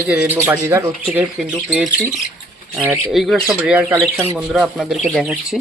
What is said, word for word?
যে রেনবো বাজিগার ওর থেকে কিন্তু পেয়েছি। এইগুলো সব রেয়ার কালেকশন বন্ধুরা, আপনাদেরকে দেখাচ্ছি।